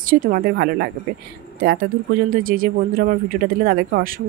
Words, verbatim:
নিশ্চয়ই তোমাদের ভালো লাগবে। তো এত দূর পর্যন্ত যে যে বন্ধুরা আমার ভিডিওটা দিলে তাদেরকে অসংখ্য